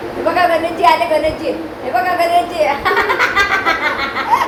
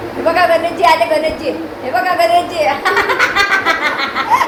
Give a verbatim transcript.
हे बघा गणेशजी आले, गणेशजी हे बघा गणेशजी